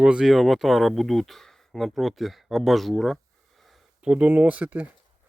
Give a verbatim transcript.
Лози аватара будуть напроти абажура плодоносити.